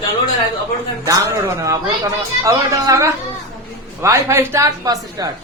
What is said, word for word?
download upload करना upload करना wifi start बस स्टार्ट